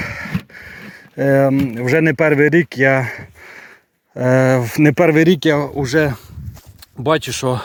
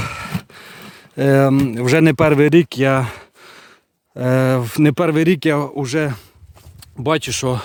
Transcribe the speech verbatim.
е, вже не перший рік я е, не перший рік я вже бачу, що